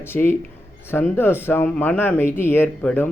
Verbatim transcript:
சந்தோஷம், மன அமைதி ஏற்படும்.